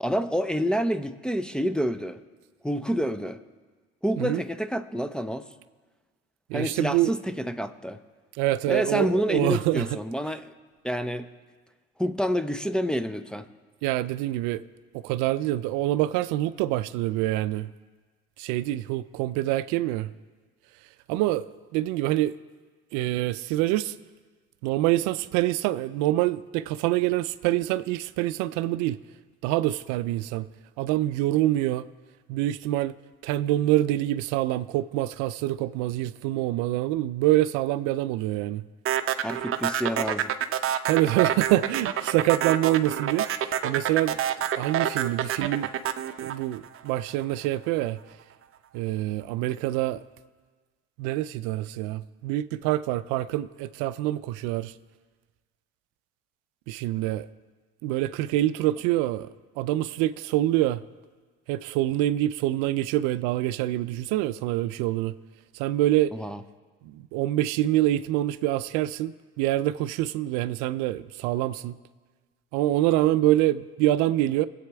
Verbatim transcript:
Adam o ellerle gitti şeyi dövdü. Hulk'u dövdü. Hulk'la teke tek attı la Thanos. Hani işte silahsız bu... teke tek attı. Evet, evet. Ve sen o, bunun o... elini tutuyorsun. Bana yani Hulk'tan da güçlü demeyelim lütfen. Ya dediğim gibi o kadar değil. Ona bakarsan Hulk da başta dövüyor yani. Şey değil, Hulk komple dayak yemiyor. Ama dediğim gibi hani e, Steve Rogers normal insan, süper insan, normalde kafana gelen süper insan ilk süper insan tanımı değil. Daha da süper bir insan. Adam yorulmuyor. Büyük ihtimal tendonları deli gibi sağlam, kopmaz, kasları kopmaz, yırtılma olmaz, anladın mı? Böyle sağlam bir adam oluyor yani. Her fitness'i yarar. Tabii tabii. Sakatlanma olmasın diye. Mesela hangi filmi? Bir filmin bu başlarında şey yapıyor ya. E, Amerika'da neresiydi orası ya? Büyük bir park var. Parkın etrafında mı koşuyorlar? Bir filmde. Böyle kırk elli tur atıyor. Adamı sürekli solluyor. Hep solundayım deyip solundan geçiyor, böyle dalga geçer gibi. Düşünsene sana öyle bir şey olduğunu. Sen böyle wow. on beş yirmi yıl eğitim almış bir askersin. Bir yerde koşuyorsun ve hani sen de sağlamsın. Ama ona rağmen böyle bir adam geliyor.